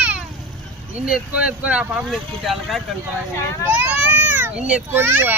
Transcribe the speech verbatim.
ఇన్ని ఎత్తుకొని ఎత్తుకొని ఆ పాపను ఎత్తుకుంటే వాళ్ళ కాయ కనుక ఇన్ని ఎత్తుకొని